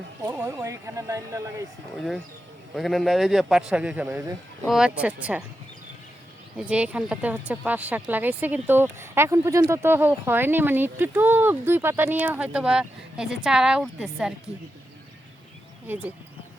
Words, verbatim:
ওইখানে নাইলা লাগাইছি ওই যে ওইখানে না এই যে পাট শাক এখানে এই যে ও আচ্ছা আচ্ছা এই যে এখানটাতে হচ্ছে পাট শাক লাগাইছে কিন্তু এখন পর্যন্ত তো হয়নি মানে একটু একটু দুই পাতা নিয়ে হয়তো বা এই যে চারা উঠতেছে আর কি এই যে